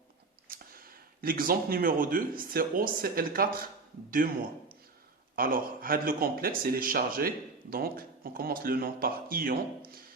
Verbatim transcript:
L'exemple numéro deux, C O C L quatre, deux mois. Alors, le complexe, il est chargé. Donc, on commence le nom par ion.